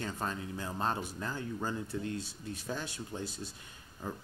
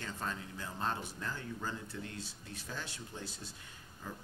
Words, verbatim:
can't find any male models. Now you run into these these fashion places, or